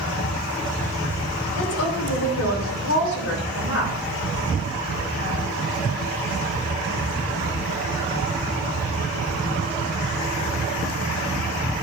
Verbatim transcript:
Let's open the window and call to her to come out.